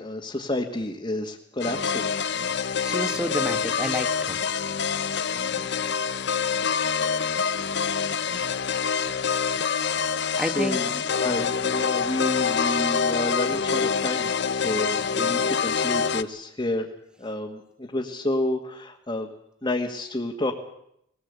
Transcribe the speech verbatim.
uh, society is collapsing. She was so dramatic. I liked her. I So, think right, uh, we we are running short of time, so we need to conclude this here. Um, it was so uh, nice to talk